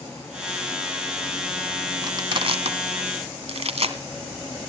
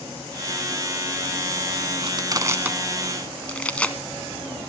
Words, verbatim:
(no speech)